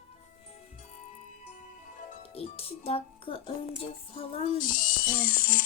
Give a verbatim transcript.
iki dakika önce falan